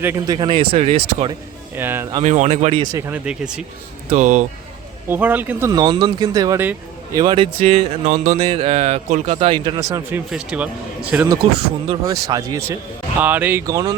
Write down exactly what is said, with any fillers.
এটা কিন্তু এখানে এসে রেস্ট করে, আমি অনেকবারই এসে এখানে দেখেছি। তো ওভারঅল কিন্তু নন্দন কিন্তু এবারে এবারের যে নন্দনের কলকাতা ইন্টারন্যাশনাল ফিল্ম ফেস্টিভ্যাল সেটা কিন্তু খুব সুন্দরভাবে সাজিয়েছে। আর এই গণনা